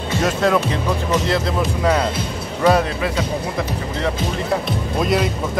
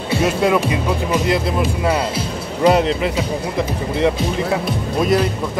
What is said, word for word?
Yo espero que en próximos días demos una rueda de prensa conjunta con Seguridad Pública. Hoy era importante.